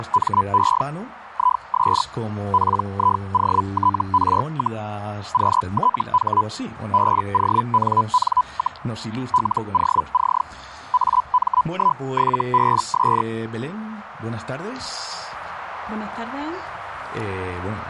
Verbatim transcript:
este general hispano, que es como el Leónidas de las Termópilas o algo así. Bueno, ahora que Belén nos, nos ilustre un poco mejor. Bueno, pues eh, Belén, buenas tardes. Buenas tardes. Eh, bueno,